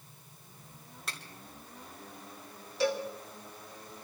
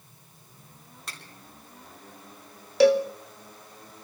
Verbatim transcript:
(no speech)